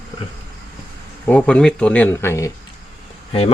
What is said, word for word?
โอ้เพิ่นมีตัวเน้นให้ให้